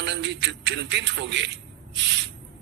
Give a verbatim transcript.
आनंद जी चिंतित हो गए।